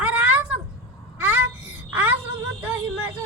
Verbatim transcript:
আর আজ আজ আজ মতো হিমাচল